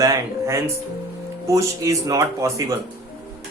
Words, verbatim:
land, hence push is not possible.